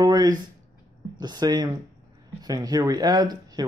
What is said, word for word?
Always the same thing. Here we add, here